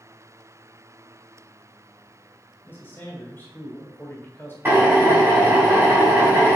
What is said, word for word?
Missus Sanders, who, according to custom,